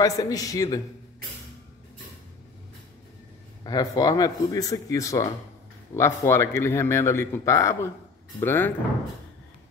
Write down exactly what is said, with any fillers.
vai ser mexida. A reforma é tudo isso aqui só. Lá fora, aquele remendo ali com tábua branca.